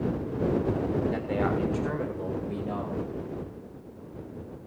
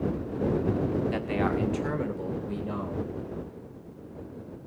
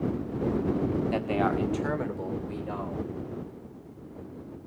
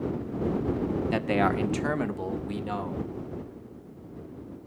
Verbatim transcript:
That they are interminable, we know.